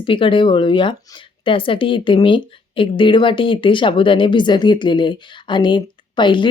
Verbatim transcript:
रेसिपीकडे वळूया. त्यासाठी इथे मी एक दीड वाटी इथे साबुदाणे भिजत घेतलेले आहे आणि पहिली